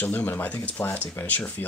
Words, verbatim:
aluminum. I think it's plastic, but it sure feels